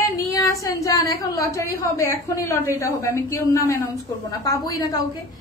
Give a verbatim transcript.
নিয়ে আসেন যান, এখন লটারি হবে, এখনই লটারিটা হবে, আমি কেউ নাম অ্যানাউন্স করবো না, পাবোই না কাউকে।